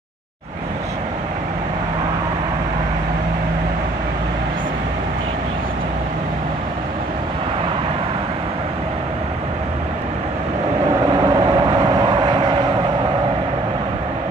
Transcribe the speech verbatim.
(no speech)